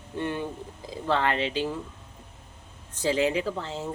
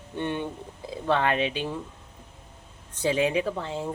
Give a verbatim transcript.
വാഴയുടെയും ചിലേൻ്റെയൊക്കെ ഭയങ്കര